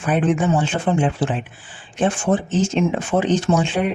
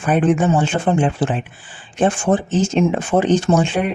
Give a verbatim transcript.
fight with the monster from left to right. Yeah, for each in for each monster